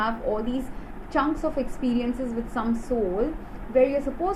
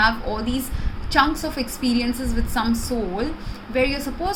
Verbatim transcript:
have all these chunks of experiences with some soul where you're supposed